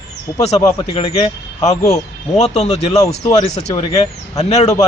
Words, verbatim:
ಉಪಸಭಾಪತಿಗಳಿಗೆ ಹಾಗೂ ಮೂವತ್ತೊಂದು ಜಿಲ್ಲಾ ಉಸ್ತುವಾರಿ ಸಚಿವರಿಗೆ ಹನ್ನೆರಡು ಬಾರಿ